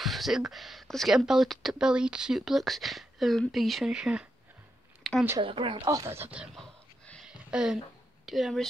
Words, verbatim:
let's get a belly to belly suplex. Um, Biggie's finisher onto the ground. Oh, that's up there. Um, do it, Ambrose.